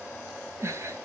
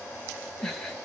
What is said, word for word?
(no speech)